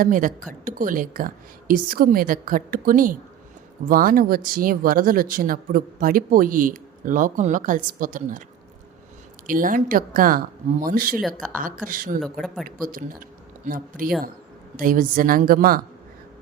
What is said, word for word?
మీద కట్టుకోలేక ఇసుక మీద కట్టుకుని వాన వచ్చి వరదలు వచ్చినప్పుడు పడిపోయి లోకంలో కలిసిపోతున్నారు. ఇలాంటి యొక్క మనుషుల యొక్క ఆకర్షణలో కూడా పడిపోతున్నారు. నా ప్రియ దైవ జనాంగమా,